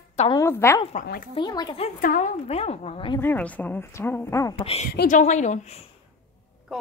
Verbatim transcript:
Donald Battlefront. Like, see, like I said, Donald Battlefront right there. So, hey, Joel, how you doing?